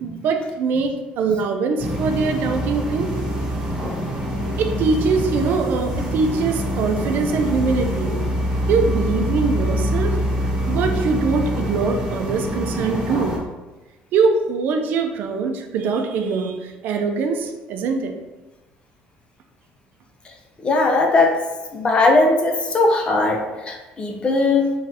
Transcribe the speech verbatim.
but make allowance for their doubting too. It teaches, you know, uh, it teaches confidence and humility. You believe in yourself, but you don't ignore others' concern too. You hold your ground without ignore arrogance, isn't it? Yeah, that's balance is so hard. People